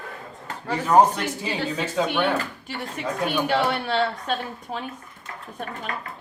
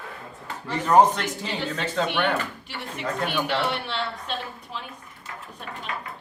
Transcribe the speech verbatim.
Well, These the are all sixteen. You mixed up RAM. Do the sixteen go in the seven twenties? The seven twenty?